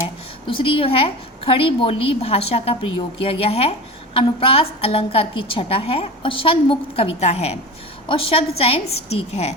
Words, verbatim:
दूसरी जो है खड़ी बोली भाषा का प्रयोग किया गया है, अनुप्रास अलंकार की छटा है और छंद मुक्त कविता है और शब्द चयन सटीक है।